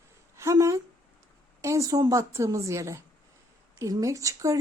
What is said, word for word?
Hemen en son battığımız yere ilmek çıkarıyoruz.